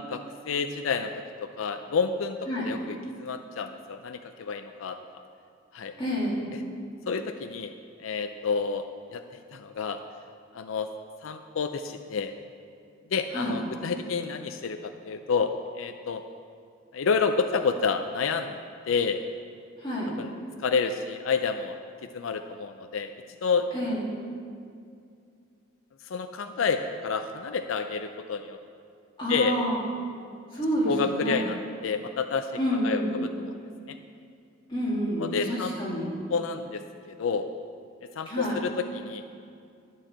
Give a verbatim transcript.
学生時代の時とか、論文とかでよく行き詰まっちゃうんですよ。何書けばいいのかとか。はい。ええ。で、そういう時に、えっと、やっていたのが、あの、散歩でして、で、あの、具はい。体的に何してるかっていうと、えっと、色々ごちゃごちゃ悩んで、はい。多分疲れるし、アイデアも行き詰まると思うので、一度ええ。その考えから離れてあげることによってああ、そうで思考がクリアにすよね。なって、また新しい考えをうんうん。浮かぶと思うんですね。うんうそこん、で散確かに。歩なんですけど、え、散歩するはい。時に